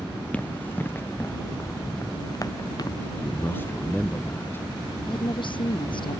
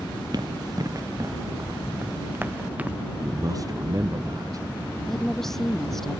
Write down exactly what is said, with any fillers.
You must remember that. I've never seen that statue.